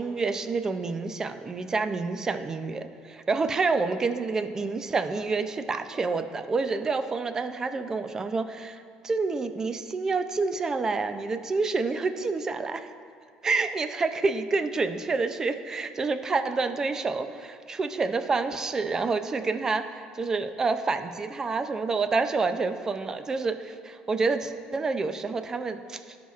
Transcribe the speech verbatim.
音乐是那种冥想瑜伽冥想音乐，然后他让我们跟着那个冥想音乐去打拳，我我人都要疯了，但是他就跟我说，他说就你你心要静下来啊，你的精神要静下来，你才可以更准确的去就是判断对手出拳的方式，然后去跟他就是呃反击他什么的。我当时完全疯了，就是我觉得真的有时候他们